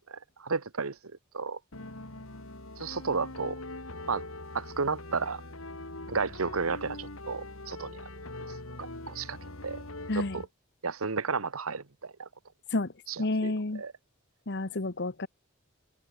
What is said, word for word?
晴れてたりすると、外だと、まあ、暑くなったら、外気浴がてらちょっと外にある水とかに腰掛けて、ちょっと休んでからまた入るみたいなこともそうですね。いやー、すごくわかる。